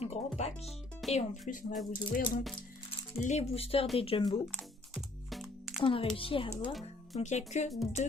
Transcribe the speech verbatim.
grand pack. Et en plus, on va vous ouvrir donc les boosters des Jumbo qu'on a réussi à avoir. Donc il n'y a que deux